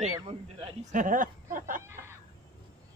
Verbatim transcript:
Emang dia aja.